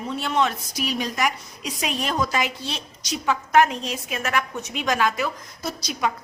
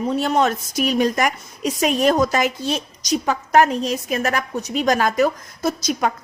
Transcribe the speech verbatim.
Aluminium और steel मिलता है। इससे ये होता है कि ये चिपकता नहीं है, इसके अंदर आप कुछ भी बनाते हो तो चिपक